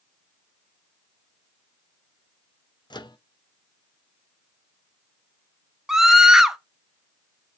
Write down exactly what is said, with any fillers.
(no speech)